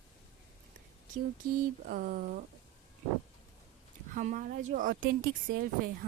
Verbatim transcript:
क्योंकि आ, हमारा जो ऑथेंटिक सेल्फ है